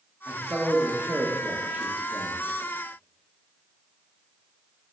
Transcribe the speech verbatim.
I followed the church while she was gone.